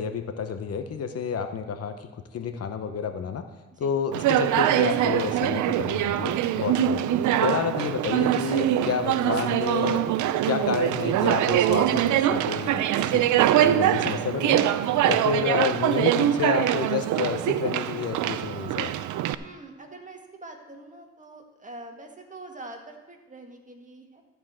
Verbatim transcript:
यह भी पता चली है कि जैसे आपने कहा कि खुद के लिए खाना वगैरह बनाना, Sì, तो इसकी solo che la veglia sai praticamente che vediamo qualche तो entrata आप ये बताइए quando si कि क्या quando stai con un po' क्या कारण है allora perché कि evidentemente no, perché ella si tiene que dar cuenta que yo tampoco la tengo que llevar cuando ella nunca viene con nosotros, ¿sí? अगर मैं इसकी बात करूँ ना तो अ, वैसे तो वो ज़्यादातर फिट रहने के लिए ही है।